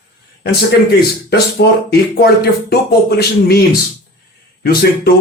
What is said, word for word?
And second case, test for equality of two population means using two